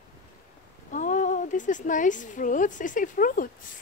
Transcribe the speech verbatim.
Oh, this is nice fruits. Is it fruits?